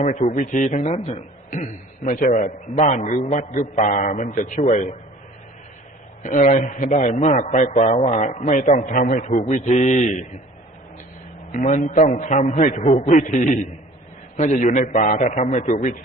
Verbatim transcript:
ไม่ถูกวิธีทั้งนั้น ไม่ใช่ว่าบ้านหรือวัดหรือป่ามันจะช่วยอะไรได้มากไปกว่าว่าไม่ต้องทำให้ถูกวิธีมันต้องทำให้ถูกวิธีน่าจะอยู่ในป่าถ้าทำไม่ถูกวิธี